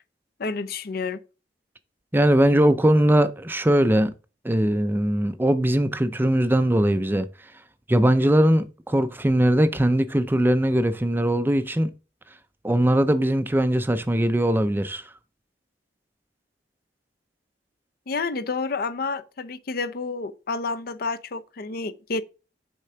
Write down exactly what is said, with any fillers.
Öyle düşünüyorum. Yani bence o konuda şöyle, e, o bizim kültürümüzden dolayı bize. Yabancıların korku filmleri de kendi kültürlerine göre filmler olduğu için onlara da bizimki bence saçma geliyor olabilir. Yani doğru ama tabii ki de bu alanda daha çok hani